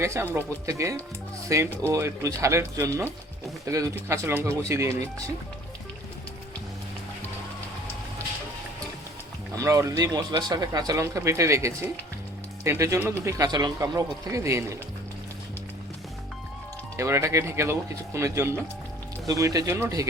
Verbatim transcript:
গেছে আমরা ওপর থেকে সেন্ট ও একটু ঝালের জন্য ওপর থেকে দুটি কাঁচা লঙ্কা কুচি দিয়ে নিচ্ছি। আমরা অলরেডি মশলার সাথে কাঁচা লঙ্কা বেটে রেখেছি, সেন্টের জন্য দুটি কাঁচা লঙ্কা আমরা ওপর থেকে দিয়ে নিলাম। এবার এটাকে ঢেকে দেবো কিছুক্ষণের জন্য, দু মিনিটের জন্য ঢেকে